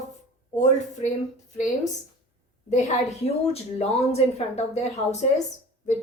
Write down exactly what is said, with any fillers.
old frame frames. They had huge lawns in front of their houses, which